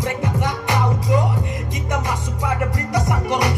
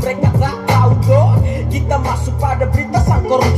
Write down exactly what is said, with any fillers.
break ngacak auto. Kita masuk pada berita sang korupsi.